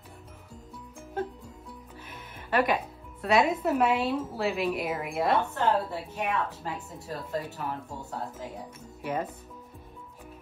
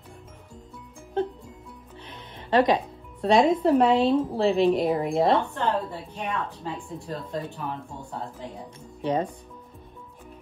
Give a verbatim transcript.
Okay, so that is the main living area. Also, the couch makes into a futon full-size bed. Yes.